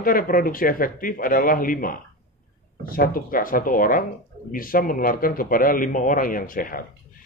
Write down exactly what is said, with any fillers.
Angka reproduksi efektif adalah lima. Satu, satu orang bisa menularkan kepada lima orang yang sehat.